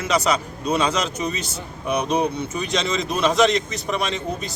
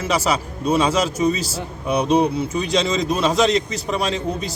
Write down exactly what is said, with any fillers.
असा दोन हजार चोवीस दो चोवीस जानेवारी दोन हजार एकवीस प्रमाणे ओबीसी